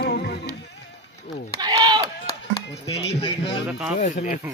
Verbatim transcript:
Oh.